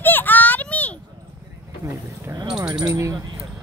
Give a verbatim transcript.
Army नहीं बेटा, army नहीं।